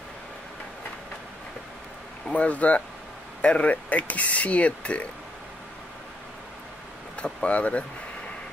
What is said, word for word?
Mazda R X siete. Está padre.